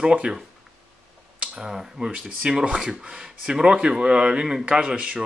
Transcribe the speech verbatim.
років, вибачте, сім років, сім років він каже, що